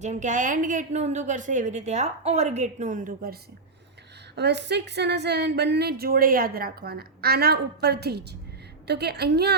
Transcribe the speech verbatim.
જેમ કે આ એન્ડ ગેટનું ઊંધું કરશે એવી રીતે આ ઓર ગેટનું ઊંધું કરશે. હવે સિક્સ અને સેવન બંને જોડે યાદ રાખવાના આના ઉપરથી જ. તો કે અહીંયા